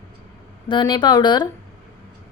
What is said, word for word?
धने पावडर,